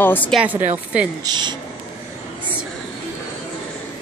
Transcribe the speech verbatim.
Oh, Scaffadel Finch.